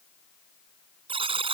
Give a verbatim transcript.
(no speech)